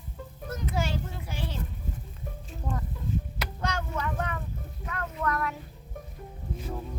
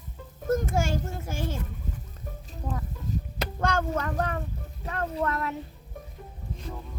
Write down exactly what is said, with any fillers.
เพิ่งเคยเพิ่งเคยเห็นว่าว่าวัวว่าว่าวัวมันนม